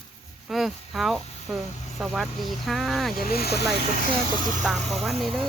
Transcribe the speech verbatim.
เออเท้าเออสวัสดีค่ะอย่าลืมกดไลค์กดแชร์กดติดตามเพราะว่าในเด้อ